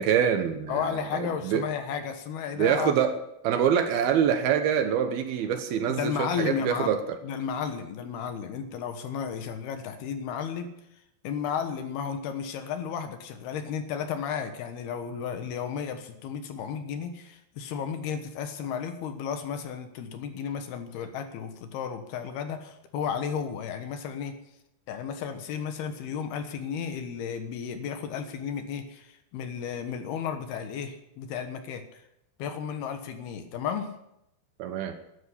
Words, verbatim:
كان هو اعلى حاجه ب... والسماء حاجه، السماء ده. بياخد. انا بقول لك اقل حاجه اللي هو بيجي بس ده ينزل شويه المعلم حاجات يا بياخد معلم، اكتر. ده المعلم ده المعلم انت لو صنايعي شغال تحت ايد معلم، المعلم ما هو انت مش شغال لوحدك، شغال اتنين تلاته معاك، يعني لو ال- اليوميه ب ستمية سبعمية جنيه، ال سبعمية جنيه بتتقسم عليك، وبلس مثلا ال تلتمية جنيه مثلا بتوع الاكل والفطار وبتاع الغدا، هو عليه هو، يعني مثلا ايه، يعني مثلا سي مثلا في اليوم ألف جنيه، اللي بي- بياخد ألف جنيه من ايه، من ال من الاونر بتاع الايه بتاع المكان، بياخد منه ألف جنيه، تمام. تمام.